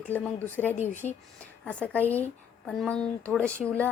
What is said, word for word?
घेतलं. मग दुसऱ्या दिवशी असं काही पण मग थोडं शिवलं